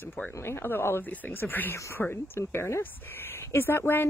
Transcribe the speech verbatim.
importantly, although all of these things are pretty important in fairness, is that when